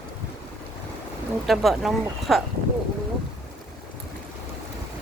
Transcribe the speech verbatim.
Ang taba ng mukha ko.